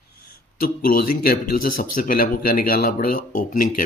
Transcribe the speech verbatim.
तो closing capital से सबसे पहले आपको क्या निकालना पड़ेगा? Opening capital.